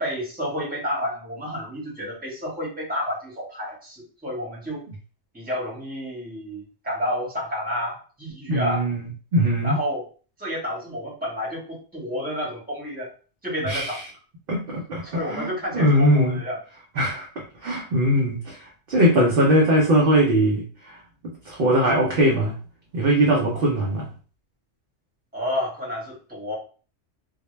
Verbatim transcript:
被社会被大环，我们很容易就觉得被社会被大环境所排斥，所以我们就比较容易感到伤感啊、抑郁啊，嗯嗯、然后这也导致我们本来就不多的那种动力呢，就变得更少，所以我们就看起来怎么活这样。嗯，这你本身呢在社会里活得还 OK 吗？你会遇到什么困难吗？哦，困难是多。